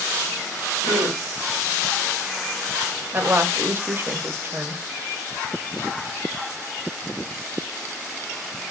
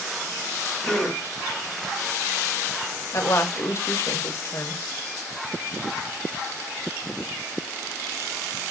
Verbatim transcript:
At last, it was Boucheto's turn.